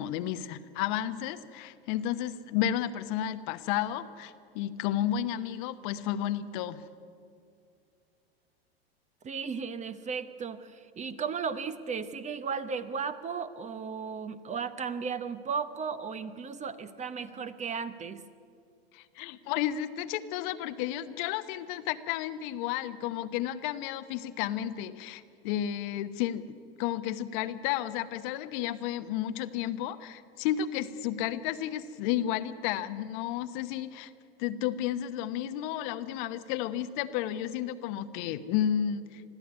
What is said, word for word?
de mis avances. Entonces, ver una persona del pasado y como un buen amigo, pues fue bonito. Sí, en efecto. ¿Y cómo lo viste? ¿Sigue igual de guapo o, o ha cambiado un poco o incluso está mejor que antes? Pues está chistoso porque yo, yo lo siento exactamente igual, como que no ha cambiado físicamente. Eh, sien- como que su carita, o sea, a pesar de que ya fue mucho tiempo, siento que su carita sigue s- igualita. No sé si t- tú piensas lo mismo la última vez que lo viste, pero yo siento como que mm,